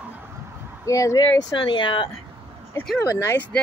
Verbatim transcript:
Yeah, it's very sunny out. It's kind of a nice day.